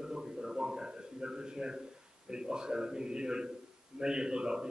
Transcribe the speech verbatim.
Itt a bankkártyás fizetésnél még azt kellett mindig írni, hogy ne írd oda a